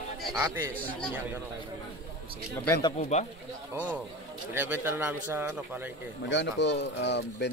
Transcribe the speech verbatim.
Atis. Yan, mabenta po ba? Oo. Binibenta na namin sa ano, palengke. Magkano po um,